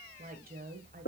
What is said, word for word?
Like Job, I